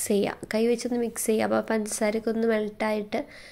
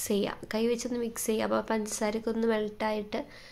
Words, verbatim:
Mix ചെയ്യുക, കൈ വെച്ചൊന്ന് മിക്സ് ചെയ്യുക. അപ്പോൾ പഞ്ചസാരയൊക്കെ ഒന്ന് മെൽട്ടായിട്ട്